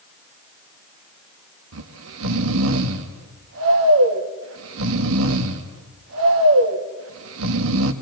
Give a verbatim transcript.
(no speech)